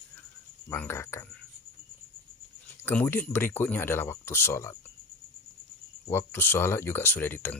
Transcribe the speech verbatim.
banggakan. Kemudian berikutnya adalah waktu sholat. Waktu sholat juga sudah ditentukan.